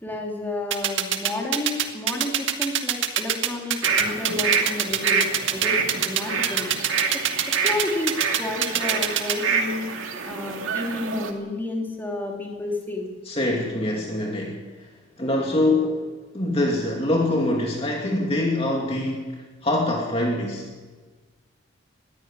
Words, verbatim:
plus uh, modern modern systems like electronics, internet, medicine, it is remarkable. Technology is quite uh, quite uh, keeping uh, millions uh, people safe. Safe, yes, in a day. And also, this locomotives, I think they are the heart of railways.